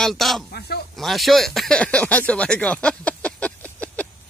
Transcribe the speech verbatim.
Mantap. Masuk. Masuk. Masuk Pak Eko.